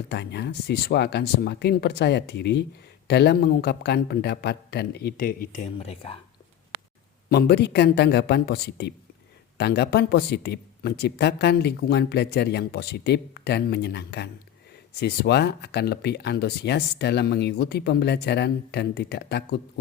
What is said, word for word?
bertanya, siswa akan semakin percaya diri dalam mengungkapkan pendapat dan ide-ide mereka. Memberikan tanggapan positif. Tanggapan positif menciptakan lingkungan belajar yang positif dan menyenangkan. Siswa akan lebih antusias dalam mengikuti pembelajaran dan tidak takut